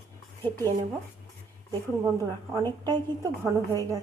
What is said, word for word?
ফেটিয়ে নেব। দেখুন বন্ধুরা অনেকটাই কিন্তু ঘন হয়ে গেছে।